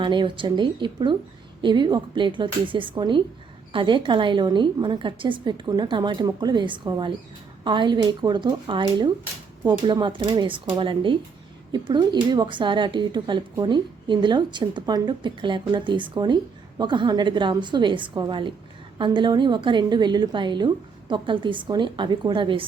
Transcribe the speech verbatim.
నానేయవచ్చండి. ఇప్పుడు ఇవి ఒక ప్లేట్లో తీసేసుకొని అదే కళాయిలోని మనం కట్ చేసి పెట్టుకున్న టమాటా ముక్కలు వేసుకోవాలి. ఆయిల్ వేయకూడదు, ఆయిల్ పోపులో మాత్రమే వేసుకోవాలండి. ఇప్పుడు ఇవి ఒకసారి అటు ఇటు కలుపుకొని ఇందులో చింతపండు పిక్క లేకుండా తీసుకొని ఒక హండ్రెడ్ గ్రామ్స్ వేసుకోవాలి. అందులోని ఒక రెండు వెల్లుల్లిపాయలు తొక్కలు తీసుకొని అవి కూడా వేసుకోవాలి.